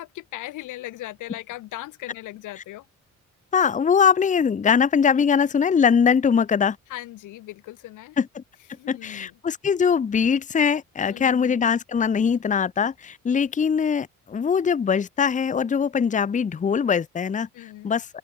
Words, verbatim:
आपके पैर हिलने लग जाते हैं, लाइक आप डांस करने लग जाते हो। हाँ, वो आपने गाना पंजाबी गाना सुना है लंदन ठुमकदा? हाँ जी, बिल्कुल सुना है। हुँ। उसकी जो बीट्स हैं अ, हुँ, ख़ैर हुँ। मुझे डांस करना नहीं इतना आता, लेकिन वो जब बजता है और जो वो पंजाबी ढोल बजता है ना, हुँ। बस